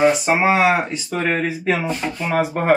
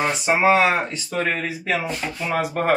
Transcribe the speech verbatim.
Сама історія різьби, ну тут у нас багато.